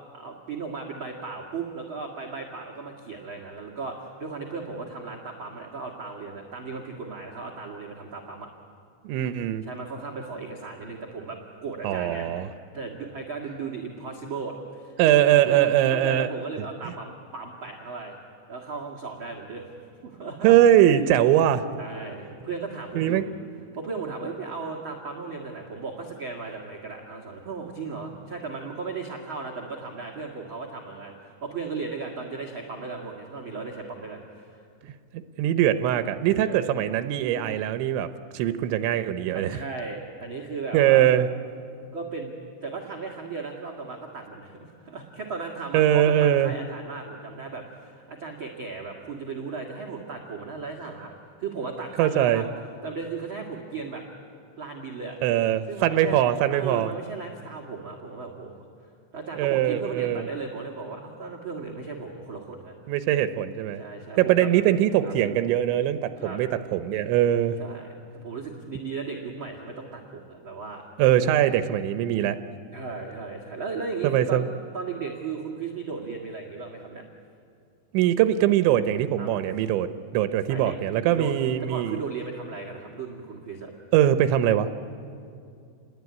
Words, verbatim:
พิมพ์ออกมาเป็นใบเปล่าปุ๊บแล้วก็ใบใบเปล่าก็มาเขียนอะไรนะแล้วก็ด้วยความที่เพื่อนผมก็ทำร้านตาปั๊มก็เอาตาโรงเรียนตามที่มันผิดกฎหมายเขาเอาตาโรงเรียนมาทำตาปั๊มอ่ะอืมใช่มันค่อนข้างไปขอเอกสารนิดนึงแต่ผมแบบโกรธอาจารย์ไงแต่ไอ้การดึงดู the impossible เออเออเออเออเออผมก็เลยเอาตาปั๊มปั๊มแปะเข้าไปแล้วเข้าห้องสอบได้ผมด้วยเฮ้ยแจ๋วว่ะใช่เพื่อนก็ถามนี้ไม่พอเพื่อนผมถามว่าไปเอาตาปั๊มโรงเรียนจากไหนผมบอกก็สแกนไว้จากในกระดาษข้างสอนเพื่อนบอกจริงเหรอใช่แต่มันก็ไม่ได้ชัดเท่านะแต่มันก็ทำได้เพื่อนผมเขาก็ทำเหมือนกันเพราะเพื่อนก็เรียนด้วยกันตอนจะได้ใช้ปั๊มด้วยกันหมดเนี่ยถ้ามีเราได้ใช้ปั๊มด้วยกันอันนี้เดือดมากอ่ะนี่ถ้าเกิดสมัยนั้นมี เอ ไอ แล้วนี่แบบชีวิตคุณจะง่ายกว่านี้เยอะเลยใช่อันนี้คือแบบก็เป็นแต่ว่าทำได้ครั้งเดียวนะรอบต่อมาก็ตัดแค่ตอนนั้นทำเพราะใช้อาจารย์มากผมจำได้แบบอาจารย์แก่ๆแบบคุณจะไปรู้อะไรจะให้ผมตัดผมมันน่าไร้สาระคือผมว่าตัดเข้าใจแต่เดี๋ยวคือเขาจะให้ผมเกียนแบบลานบินเลยเออสั้นไม่พอสั้นไม่พอไม่ใช่ไลฟ์สไตล์ผมอะผมแบบผมอาจารย์ก็บอกที่เพื่อนเรียนตัดได้เลยผมเลยบอกว่าถ้าเพื่อนเรียนไม่ใช่ผมคนละคนกันไม่ใช่เหตุผลใช่ไหมแต่ประเด็นนี้เป็นที่ถกเถียงกันเยอะเนอะเรื่องตัดผมไม่ตัดผมเนี่ยเออใช่ผมรู้สึกดีๆแล้วเด็กยุคใหม่ไม่ต้องตัดผมแบบว่าเออใช่เด็กสมัยนี้ไม่มีแล้วใช่ใช่ใช่แล้วแล้วอย่างนี้ตอนเด็กๆคือคุณคริสมีโดดเรียนมีอะไรอย่างนี้บ้างไหมครับเนี่ยมีก็มีก็มีโดดอย่างที่ผมบอกเนี่ยมีโดดโดดแบบที่บอกเนี่ยแล้วก็มีมีคือโดดเรียนไปทำอะไรกันครับรุ่นคุณคริสเออไปทำอะไรวะ